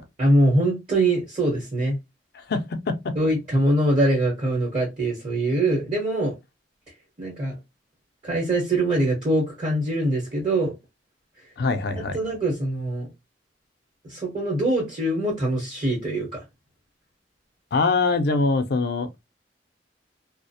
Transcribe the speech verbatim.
あ、もう本当にそうですね。どういったものを誰が買うのかっていう、そういう、でも、なんか、開催するまでが遠く感じるんですけど、はいはいなんはい。となくその、そこの道中も楽しいというか、ああ、じゃあもう、その、